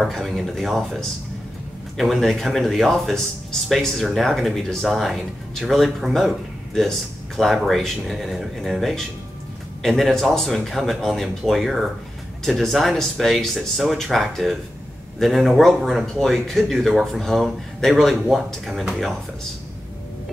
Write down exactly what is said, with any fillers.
coming into the office. And when they come into the office, spaces are now going to be designed to really promote this collaboration and, and, and innovation. And then it's also incumbent on the employer to design a space that's so attractive that in a world where an employee could do their work from home, they really want to come into the office.